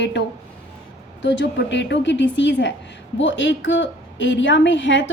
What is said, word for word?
potato, तो जो potato की डिसीज़ है वो एक एरिया में है तो